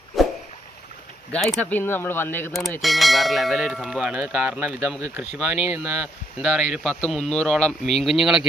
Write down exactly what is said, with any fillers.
Guys, അപ്പോൾ ഇന്ന് നമ്മൾ വന്നേക്കുന്നതെന്ന് വെച്ച് കഴിഞ്ഞാൽ വേറെ ലെവലൊരു സംഭവമാണ്. കാരണം ഇത് നമുക്ക് കൃഷിഭവനിൽ നിന്ന് എന്താ പറയുക ഒരു പത്ത് മുന്നൂറോളം മീൻകുഞ്ഞുങ്ങളൊക്കെ